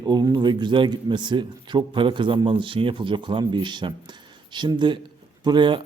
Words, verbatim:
olumlu ve güzel gitmesi çok para kazanmanız için yapılacak olan bir işlem. Şimdi buraya